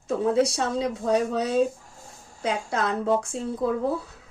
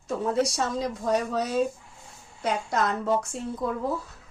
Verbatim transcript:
তোমাদের সামনে ভয়ে ভয়ে প্যাকটা আনবক্সিং করব।